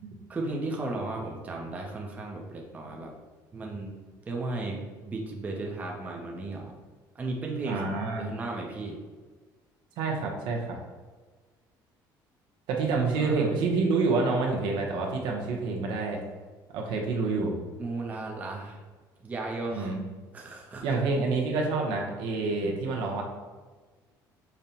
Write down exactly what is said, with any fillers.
คือเพลงที่เขาร้องอะผมจำได้ค่อนข้างแบบเล็กน้อยแบบมันเรียกว่าไง Bitch Better Have My Money เหรออันนี้เป็นเพลงอ่ของเริาน่าไหมพี่ใช่ครับใช่ครับแต่พี่จำชื่อเพลงที่พี่รู้อยู่ว่าน้องมันถึงเพลงอะไรแต่ว่าพี่จำชื่อเพลงไม่ได้โอเคพี่รู้อยู่มูลาลายาโยอืมอย่างเพลงอันนี้พี่ก็ชอบนะเอที่มันร้องว่า